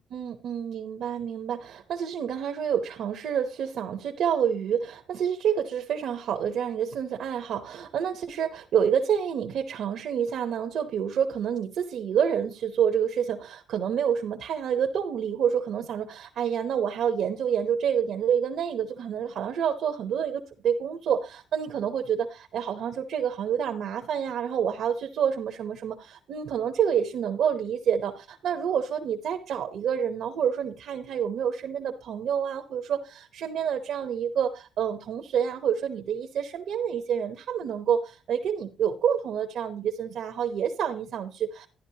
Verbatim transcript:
嗯嗯，明白明白。那其实你刚才说有尝试着去想去钓个鱼，那其实这个就是非常好的这样一个兴趣爱好。呃，那其实有一个建议你可以尝试一下呢，就比如说可能你自己一个人去做这个事情，可能没有什么太大的一个动力，或者说可能想说，哎呀，那我还要研究研究这个，研究一个那个，就可能好像是要做很多的一个准备工作。那你可能会觉得，哎，好像就这个好像有点儿麻烦呀，然后我还要去做什么什么什么，嗯，可能这个也是能够理解的。那如果说你再找一个人呢，或者说你看一看有没有身边的朋友啊，或者说身边的这样的一个呃同学呀、或者说你的一些身边的一些人，他们能够诶跟你有共同的这样的一个兴趣爱好，也想一想去